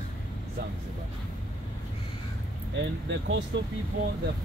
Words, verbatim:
Zanzibar. And the coastal people, they're